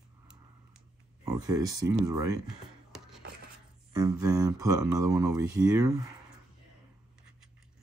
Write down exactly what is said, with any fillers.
Okay, seems right. And then put another one over here.